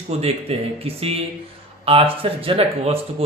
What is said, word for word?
को देखते हैं, किसी आश्चर्यजनक वस्तु को